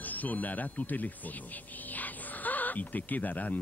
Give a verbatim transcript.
sonará tu teléfono y te quedarán